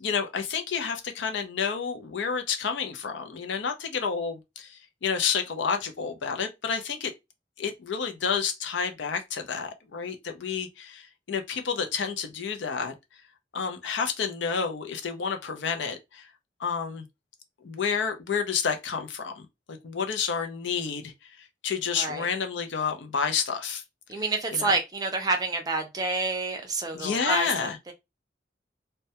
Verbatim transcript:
you know, I think you have to kind of know where it's coming from, you know, not to get all, you know, psychological about it, but I think it it really does tie back to that, right? That we, you know, people that tend to do that um, have to know if they want to prevent it, um, where where does that come from? Like, what is our need to just Right. randomly go out and buy stuff? You mean if You it's know? like, you know, they're having a bad day, so they'll buy Yeah, something.